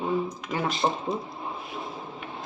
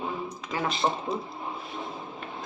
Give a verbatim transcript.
మినప్పప్పు,